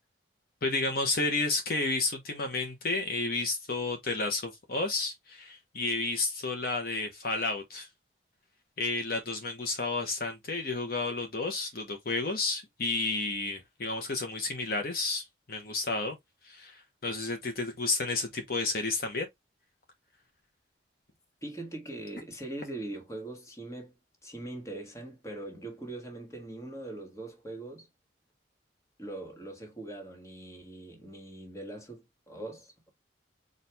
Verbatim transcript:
Pues digamos series que he visto últimamente, he visto The Last of Us y he visto la de Fallout. Eh, las dos me han gustado bastante, yo he jugado los dos, los dos juegos y digamos que son muy similares, me han gustado. No sé si a ti te gustan ese tipo de series también. Fíjate que series de videojuegos sí me, sí me interesan, pero yo curiosamente ni uno de los dos juegos lo, los he jugado, ni, ni The Last of Us